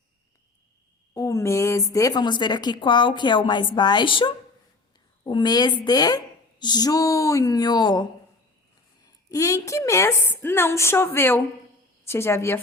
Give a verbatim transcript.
O mês de, vamos ver aqui qual que é o mais baixo. O mês de junho. E em que mês não choveu? Você já havia